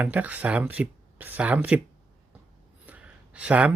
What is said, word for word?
สักสามสิบสามสิบสาม